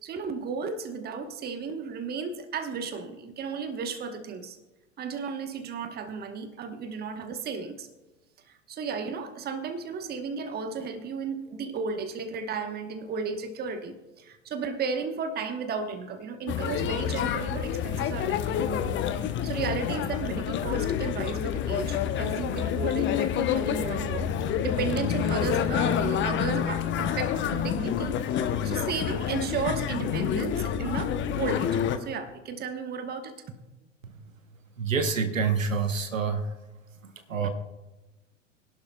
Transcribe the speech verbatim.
So, you know, goals without saving remains as wish only. You can only wish for the things until unless you do not have the money or you do not have the savings. So yeah, you know, sometimes you know saving can also help you in the old age, like retirement in old age security. So preparing for time without income. You know, income is very generating but expensive for life. So reality is that medical cost can rise with age. Dependence on others other affects dignity. So saving ensures independence in the old age. So yeah, you can tell me more about it. Yes, it ensures uh, uh,